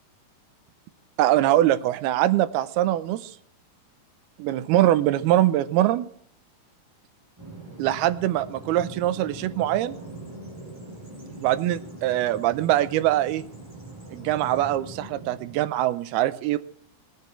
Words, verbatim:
أه، انا هقول لك، هو احنا قعدنا بتاع سنه ونص بنتمرن بنتمرن بنتمرن لحد ما, ما كل واحد فينا وصل لشيب معين. وبعدين آه بعدين بقى جه بقى ايه، الجامعه بقى والسحله بتاعت الجامعه ومش عارف ايه.